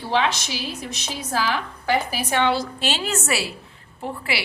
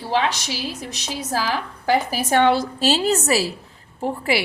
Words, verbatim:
o A X e o X A pertencem ao N Z. Por quê?